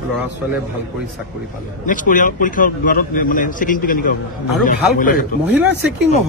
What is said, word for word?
ল'ৰা ছোৱালীয়ে ভাল কৰি চাকৰি পালে নেক্সট পৰীক্ষাৰ দ্বাৰত মানে চেকিংটো কেনেকুৱা হ'ব আৰু ভাল মহিলা চেকিং